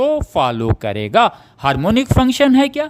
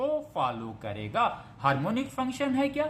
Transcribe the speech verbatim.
को फॉलो करेगा। Harmonic function है क्या?